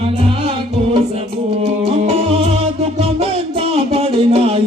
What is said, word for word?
కోసము దుఃఖమెంత పడినా